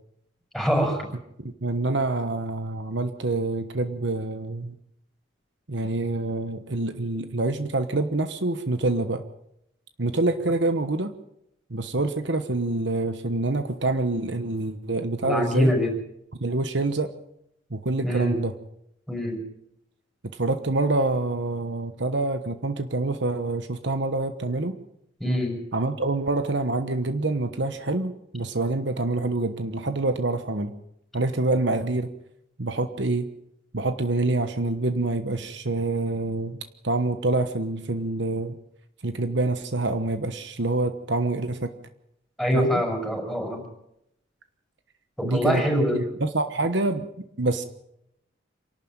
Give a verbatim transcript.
اه. ان انا عملت كريب، يعني ال- ال- العيش بتاع الكريب نفسه في نوتيلا بقى. النوتيلا كده كده موجودة، بس هو الفكرة في ال... في إن أنا كنت أعمل ال- البتاع ده العجينة إزاي، دي. اللي وش يلزق وكل الكلام امم. ده. امم. اتفرجت مرة بتاع ده، كانت مامتي بتعمله فشوفتها مرة وهي بتعمله. امم. عملت أول مرة طلع معجن جدا، ما طلعش حلو، بس بعدين بقيت أعمله حلو جدا، لحد دلوقتي بعرف أعمله. عرفت بقى المقادير، بحط إيه، بحط فانيليا عشان البيض ما يبقاش آه، طعمه طالع في ال في ال في الكريباية نفسها، أو ما يبقاش اللي هو طعمه يقرفك. ايوه فاهم؟ فاهمك. اه اه آه. طب دي والله كانت حلو ده. أصعب حاجة. بس